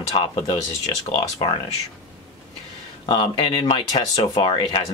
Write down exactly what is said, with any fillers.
on top of those is just gloss varnish. Um, and in my test so far, it hasn't